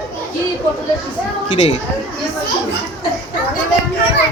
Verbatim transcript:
কি রে